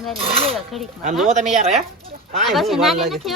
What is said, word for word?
આમ જોવો તમે યાર હે કાઈ હું